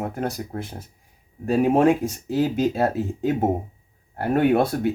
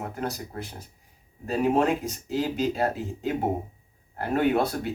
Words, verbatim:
Continuous equations. The mnemonic is A B L E, able. I know you also be